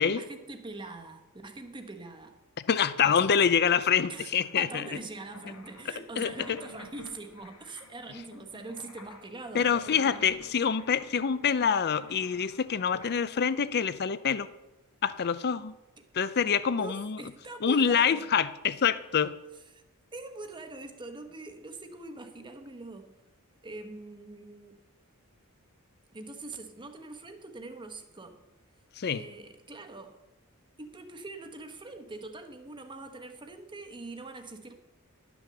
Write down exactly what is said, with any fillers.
La ¿Eh? gente pelada, la gente pelada. ¿Hasta dónde le llega la ¿Hasta dónde le frente? llega a la frente? O sea, esto es rarísimo. Es rarísimo. O sea, no existe más pelado. Pero Es fíjate, como. si, un pe- si es un pelado y dice que no va a tener frente, que le sale pelo hasta los ojos. Entonces sería como No, un, está muy un life raro. hack, exacto. Es muy raro esto. No, me, no sé cómo imaginármelo. Em, entonces, es no tener frente o tener un hocico. Sí. Eh, claro. Y pre- prefieren no tener frente. Total, ninguna más va a tener frente y no van a existir